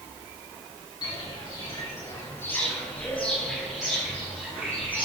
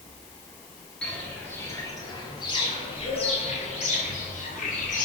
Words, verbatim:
(no speech)